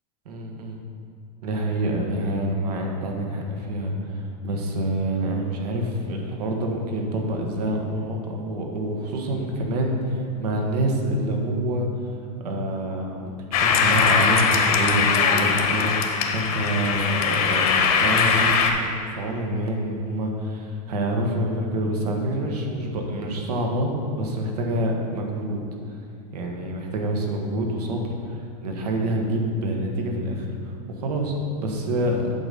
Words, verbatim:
إمم، إمم. دي حقيقة، دي حقيقة مع أنت عندك حق فيها، بس أنا أنا مش عارف الحوار ده ممكن يتطبّق إزاي على أرض الواقع، و وخصوصًا كمان مع الناس اللي هو آآ ممكن يكون حياتهم عليهم مسؤولية مثلًا كبيرة، فأنت آآ فاهم قصدي؟ في عونهم يعني إن هُم هيعرفوا يعملوا كده، بس على فكرة مش مش ب مش صعبة، بس محتاجة مجهود، يعني محتاجة بس مجهود وصبر، إن الحاجة دي هتجيب نتيجة في الآخر وخلاص، بس